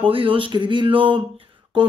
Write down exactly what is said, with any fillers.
podido escribirlo con